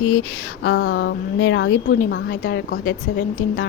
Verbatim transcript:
ꯃꯦꯔꯥꯒꯤ ꯄꯨꯔꯅꯤꯃꯥ ꯍꯥꯏꯇꯥꯔꯦꯀꯣ date seventeen